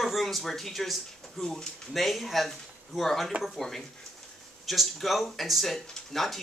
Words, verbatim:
rooms where teachers who may have, who are underperforming, just go and sit, not teach.